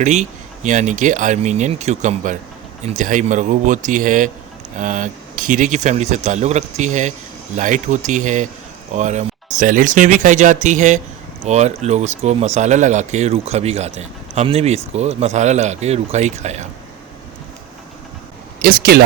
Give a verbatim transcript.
ककड़ी यानी कि आर्मीनियन क्यूकम्बर इंतहाई मरगूब होती है, खीरे की फैमिली से ताल्लुक़ रखती है, लाइट होती है और सैलड्स में भी खाई जाती है और लोग उसको मसाला लगा के रूखा भी खाते हैं। हमने भी इसको मसाला लगा के रूखा ही खाया। इसके